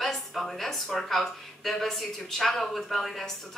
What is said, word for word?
best belly dance workout, the best YouTube channel with belly dance tutorials.